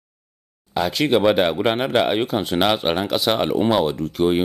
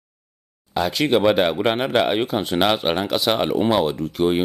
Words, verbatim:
a ci gaba da gudanar da ayyukansu na tsaron ƙasa, al'umma wa dukiyoyin